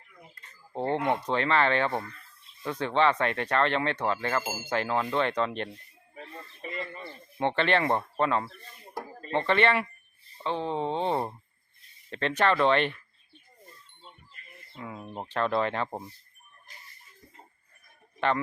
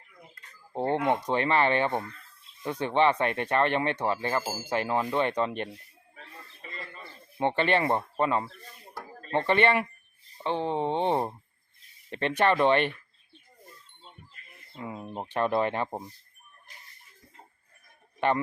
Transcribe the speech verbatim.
โอ้หมวกสวยมากเลยครับผมรู้สึกว่าใส่แต่เช้ายังไม่ถอดเลยครับผมใส่นอนด้วยตอนเย็นหมวกกระเลี้ยงบ่พ่อหนอมหมวกกระเลี้ยงโอ้จะเป็นชาวดอยอืมหมวกชาวดอยนะครับผม